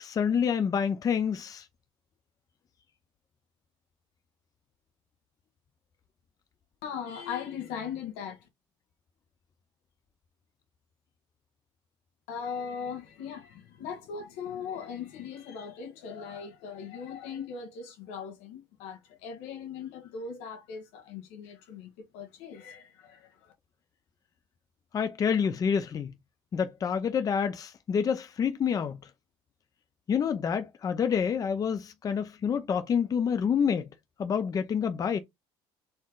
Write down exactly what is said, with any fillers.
Suddenly I'm buying things. Oh, I designed it that. Uh, yeah, that's what's so insidious about it. Like, uh, you think you are just browsing, but every element of those app is uh, engineered to make you purchase. I tell you seriously, the targeted ads, they just freak me out. You know, that other day I was kind of, you know, talking to my roommate about getting a bike.